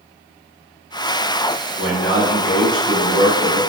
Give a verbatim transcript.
When not engaged in work or